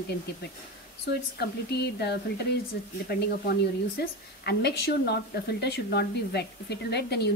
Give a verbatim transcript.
you can keep it. So it's completely, the filter is depending upon your uses, and make sure not the filter should not be wet. If it is wet, then you